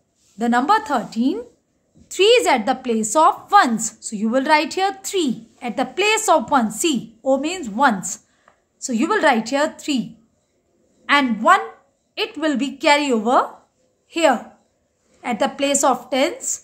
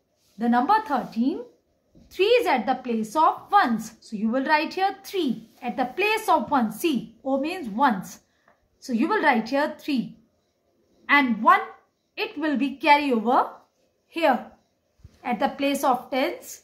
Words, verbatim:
The number thirteen, three is at the place of ones. So you will write here three at the place of one. See, O means ones. So you will write here three. And one, it will be carry over here. At the place of tens,